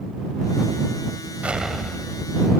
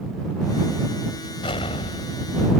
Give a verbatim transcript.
(no speech)